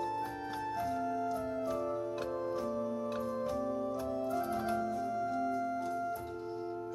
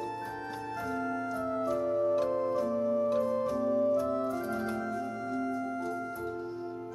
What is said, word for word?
(no speech)